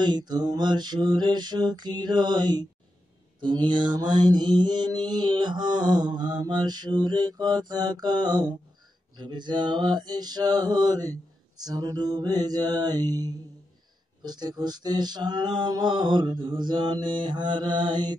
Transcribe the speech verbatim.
তোমার সুরে সুখী রই, তুমি আমায় নিয়ে নীল হও, আমার সুরে কথা কও, ডুবে যাওয়া এ শহরে চলো ডুবে যাই। খুঁজতে খুঁজতে স্বর্ণমহল দুজনে হারাই